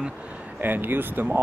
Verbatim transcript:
and used them all.